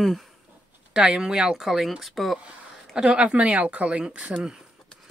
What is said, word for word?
dye them with alcohol inks, but I don't have many alcohol inks, and